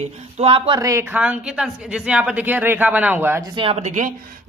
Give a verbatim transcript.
तो आपको रेखांकित अंश, जैसे यहाँ पर देखिए रेखा बना हुआ है, जिसे यहाँ पर देखिए